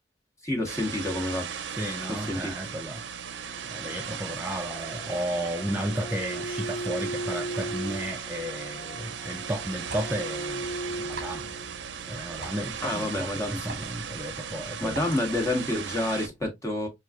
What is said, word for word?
Sì, l'ho sentita come va. Sì, L'ho no? sentita. Eh, quella, eh, lei è proprio brava. eh. Ho un'altra che è uscita fuori che per, per me è, è il top del top è Madame. Eh, Madame è Ah, diciamo il vabbè, top Madame sì. decisamente. Lei è proprio, è proprio- Madame, ad esempio, già rispetto